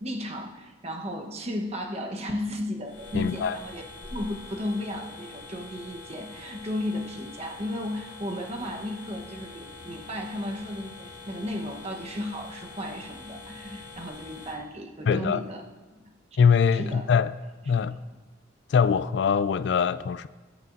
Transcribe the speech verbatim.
立场，然后去发表一下自己的意见，然明白。后也不不痛不痒的那种中立意见、中立的评价，因为我没办法立刻就是明明白他们说的那个那个内容到底是好是坏什么的，然后就一般给一个对的。中立的。因为是的。在那在我和我的同事